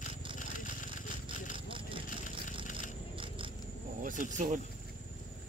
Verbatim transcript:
โอ้สุด